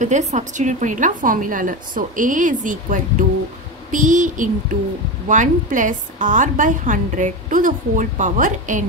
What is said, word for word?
இதை சப்ஸ்டிடியூட் பண்ணிடலாம் ஃபார்முலாவில். So A is equal to P into one plus R by one hundred to the whole power n